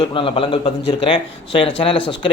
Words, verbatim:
நல்ல பலங்கள் பதிஞ்சிருக்கிறேன். ஸோ என் சேனலை சப்ஸ்கிரைப்